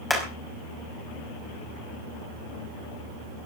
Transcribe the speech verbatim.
(no speech)